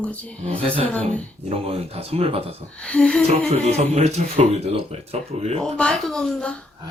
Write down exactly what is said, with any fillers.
거지. 음, 회사에서는 이런 거는 다 선물 받아서 트러플도 선물, 트러플 오일도 넣을 거예요. 트러플 오일. 어, 말도 넣는다. 아.